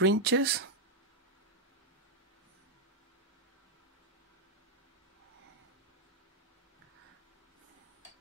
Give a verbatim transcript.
Princess.